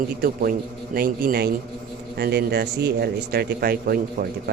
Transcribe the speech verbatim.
twenty-two point nine nine, and then the C L is thirty-five point four five.